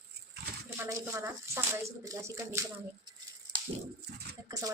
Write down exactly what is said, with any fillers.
तर मला हे तुम्हाला सांगायचं होतं की अशी कंडिशन आहे. तर कसं